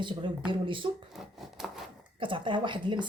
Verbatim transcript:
تبغيو ديروا لي سوب كتعطيها واحد اللمس